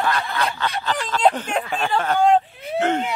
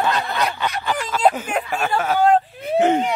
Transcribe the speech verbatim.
Ingin, ingin,